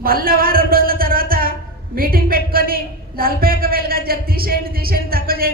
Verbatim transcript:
మళ్ళీ వారం రోజుల తర్వాత మీటింగ్ పెట్టుకొని నలభై ఒక వేలుగా తీసేయండి తీసేయండి తక్కువ చేయండి